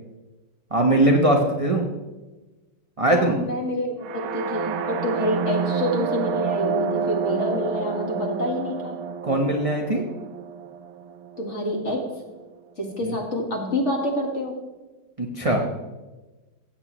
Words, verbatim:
आप मिलने भी तो आ सकते थे, तुम आए तुम? मैं मिल सकती थी, पर तुम्हारी एक्स जो तुमसे मिलने आई हुई थी, फिर मेरा मिलने आना तो बनता ही नहीं था। कौन मिलने आई थी? तुम्हारी एक्स, जिसके साथ तुम अब भी बातें करते हो। अच्छा।